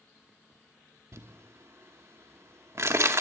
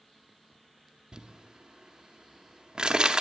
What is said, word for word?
(no speech)